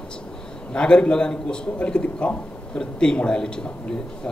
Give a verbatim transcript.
नागरिक लगानी कोषको अलिकति कम तर त्यही मोडालिटीमा